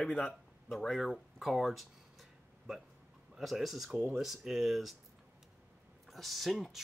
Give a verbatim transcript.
Maybe not the rare cards, but I say this is cool. This is a Cent